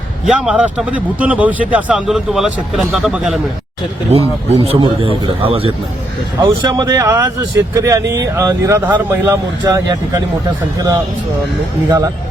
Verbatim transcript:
या महाराष्ट्रामध्ये भूतो न भविष्यती असं आंदोलन तुम्हाला शेतकऱ्यांचं आता बघायला मिळेल. समोर आवाज येत नाही. औशामध्ये आज शेतकरी आणि निराधार महिला मोर्चा या ठिकाणी मोठ्या संख्येनं निघाला.